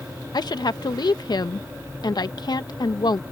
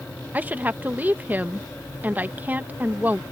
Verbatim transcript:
I should have to leave him, and I can't and won't.